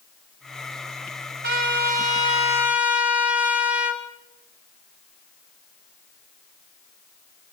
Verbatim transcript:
(no speech)